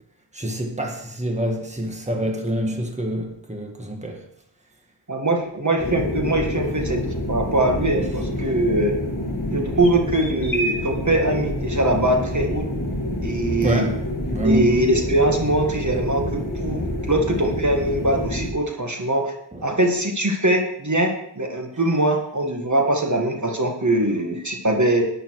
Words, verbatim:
Je sais pas si, va, si ça va être la même chose que, que, que son père. Moi, moi, je suis un peu, moi, je suis un peu sceptique par rapport à lui, parce que je trouve que ton père a mis déjà la barre très haute. Et, ouais, et l'expérience montre également que pour, lorsque ton père a mis une barre aussi haute, franchement, en fait, si tu fais bien, mais un peu moins, on ne verra pas ça de la même façon que si tu avais